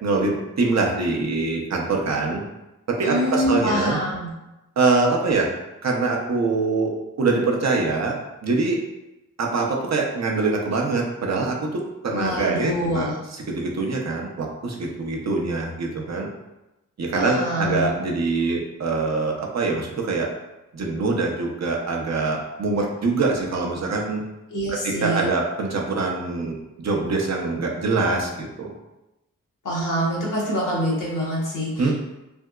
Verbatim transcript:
Nge-lead timlah di kantor kan. Tapi aku Mmm, kesalnya, paham. eee, apa ya, karena aku udah dipercaya, jadi apa-apa tuh kayak ngandelin aku banget. Padahal aku tuh tenaganya cuma Waduh. segitu-gitunya kan, waktu segitu-gitunya, gitu kan. Ya kadang Paham. agak jadi, eee, apa ya, maksudku kayak jenuh dan juga agak mumet juga sih kalau misalkan Iya ketika ada sih. pencampuran job desk yang nggak jelas, gitu. Paham, itu pasti bakal bete banget sih. Hmm?